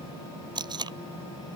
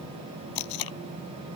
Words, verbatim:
(no speech)